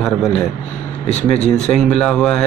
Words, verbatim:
Herbal है, इसमें ginseng मिला हुआ है।